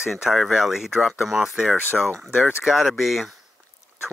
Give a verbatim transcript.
the entire valley. He dropped them off there. So there's got to be